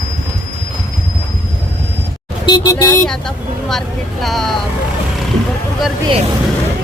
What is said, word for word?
आता फुल मार्केटला भरपूर गर्दी आहे.